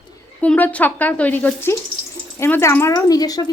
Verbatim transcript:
কুমড়োর ছক্কা তৈরি করছি। এর মধ্যে আমারও নিজস্ব